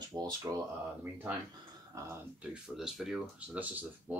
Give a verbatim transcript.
wall scroll uh, in the meantime and do for this video. So this is the wall